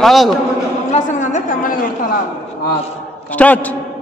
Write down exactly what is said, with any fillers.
Start.